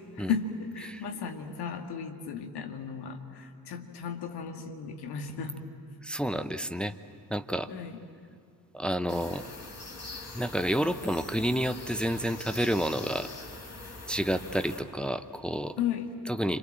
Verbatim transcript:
うん。まさにザ・ドイツみたいなのはちゃ、ちゃんと楽しんできました。そうなんですね。なんか、はい。あの、なんかヨーロッパも国によって全然食べるものが違ったりとか、こはい。う、特に